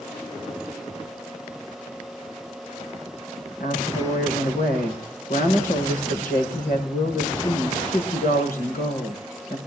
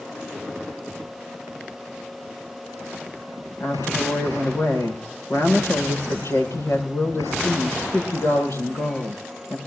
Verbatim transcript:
Uh, stored it away. What I'm going to tell you is that Jake, you have will receive fifty dollars in gold.